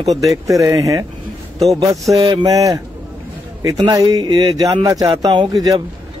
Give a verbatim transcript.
को देखते रहे हैं, तो बस मैं इतना ही जानना चाहता हूं कि जब